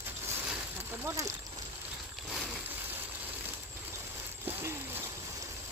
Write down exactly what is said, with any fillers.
Sambot lang.